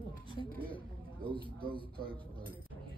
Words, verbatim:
Those those are types of like